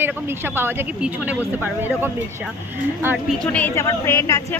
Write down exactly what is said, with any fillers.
এরকম রিক্সা পাওয়া যায় কি পিছনে বসতে পারবে, এরকম রিক্সা। আর পিছনে এই যে আমার ফ্রেন্ড আছে,